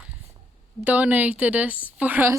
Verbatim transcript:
donated us for us